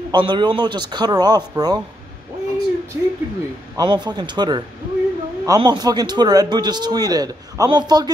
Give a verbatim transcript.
On the real note, just cut her off, bro. Why are you taping me? I'm on fucking Twitter. No, you're not. I'm on fucking Twitter. Ed Boon just tweeted. I'm on fucking